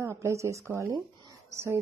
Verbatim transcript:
Apply చేసుకోవాలి. So